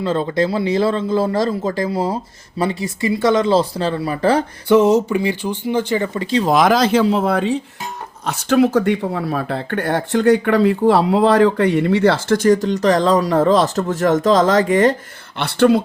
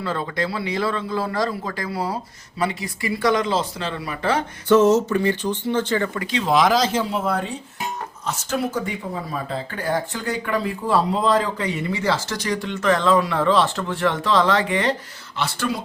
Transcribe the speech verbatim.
ఉన్నారు. ఒకటేమో నీలం రంగులో ఉన్నారు, ఇంకోటేమో మనకి స్కిన్ కలర్లో వస్తున్నారు అనమాట. సో ఇప్పుడు మీరు చూస్తున్న వచ్చేటప్పటికి వారాహి అమ్మవారి అష్టముఖ దీపం అనమాట. ఇక్కడ యాక్చువల్గా ఇక్కడ మీకు అమ్మవారి యొక్క ఎనిమిది అష్ట చేతులతో ఎలా ఉన్నారో అష్టభుజాలతో, అలాగే అష్టముఖ